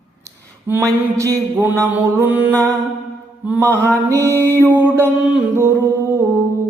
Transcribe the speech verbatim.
మంచి గుణములున్న మహనీయుడందురు.